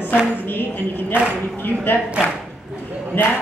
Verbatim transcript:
Someone's knee, and you can never refute that fact. Now